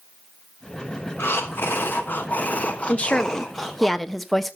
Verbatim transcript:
And surely, he added, his voice